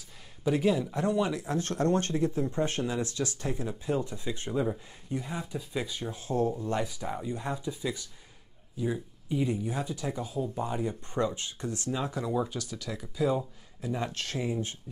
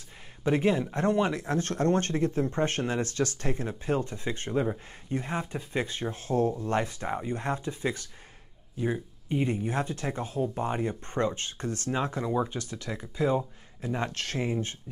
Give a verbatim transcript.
But again, I don't want I don't want you to get the impression that it's just taking a pill to fix your liver. You have to fix your whole lifestyle. You have to fix your eating. You have to take a whole body approach, because it's not going to work just to take a pill and not change